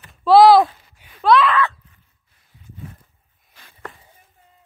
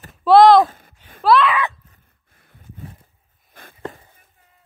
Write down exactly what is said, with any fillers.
Whoa! Whoa!